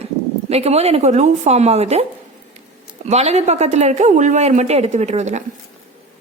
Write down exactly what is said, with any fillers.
வைக்கும் போது எனக்கு ஒரு லூப் ஃபார்ம் ஆகுது. வலது பக்கத்தில் இருக்க உள்வயர் மட்டும் எடுத்து விட்டுருவதில்ல.